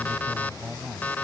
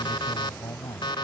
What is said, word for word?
Ito, tama.